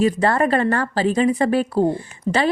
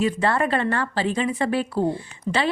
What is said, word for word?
ನಿರ್ಧಾರಗಳನ್ನ ಪರಿಗಣಿಸಬೇಕು. ದಯ